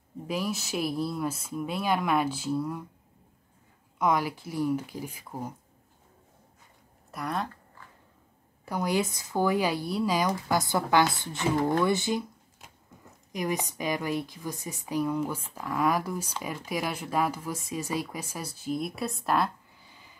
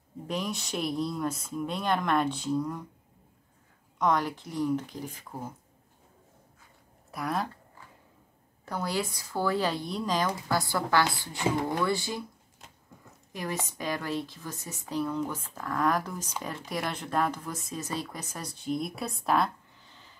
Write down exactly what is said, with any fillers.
bem cheinho assim, bem armadinho. Olha que lindo que ele ficou, tá? Então, esse foi aí, né, o passo a passo de hoje. Eu espero aí que vocês tenham gostado, espero ter ajudado vocês aí com essas dicas, tá?